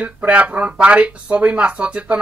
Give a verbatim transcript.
पर्यावरण बारे सबैमा सचेतना